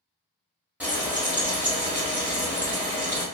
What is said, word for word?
(no speech)